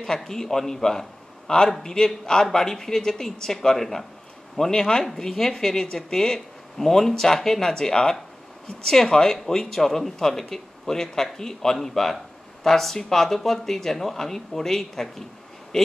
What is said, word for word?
থাকি অনিবার, আর বিরে আর বাড়ি ফিরে যেতে ইচ্ছে করে না। মনে হয় গৃহে ফিরে যেতে মন চাহে না যে আর, ইচ্ছে হয় ওই চরণতলকে পড়ে থাকি অনিবার। তার শ্রী পাদপদ্মেই যেন আমি পড়েই থাকি।